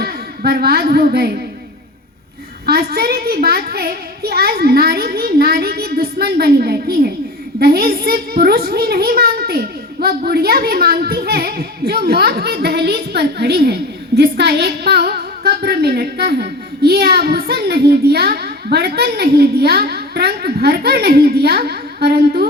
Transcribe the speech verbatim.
बर्बाद हो गए। आश्चर्य की बात है कि आज नारी ही नारी की दुश्मन बनी बैठी है। दहेज सिर्फ पुरुष ही नहीं मांगते, वह बुढ़िया भी मांगती है जो मौत के दहलीज पर खड़ी है, जिसका एक पांव कब्र में लटका है। ये आभूषण नहीं दिया, बर्तन नहीं दिया, ट्रंक भरकर नहीं दिया, परंतु